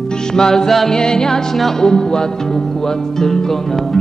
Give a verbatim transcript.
Szmal zamieniać na układ, układ tylko nasz.